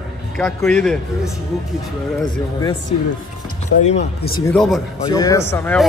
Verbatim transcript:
Kako ide? Jesi Vukić, razio. Gde si bre? Šta ima? Jesi mi dobar? Pa jesam, evo.